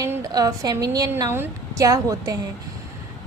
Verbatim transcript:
And फेमिनियन noun क्या होते हैं।